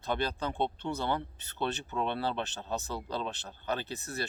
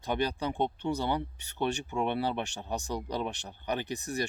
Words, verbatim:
tabiattan koptuğun zaman psikolojik problemler başlar, hastalıklar başlar. Hareketsiz yaşam